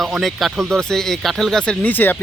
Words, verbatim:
অনেক কাঁঠাল ধরছে। এই কাঁঠাল গাছের নিচে আপনি